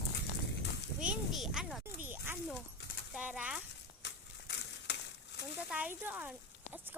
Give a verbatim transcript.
Windy, ano? Windy, ano? Tara, punta tayo doon. Let's go.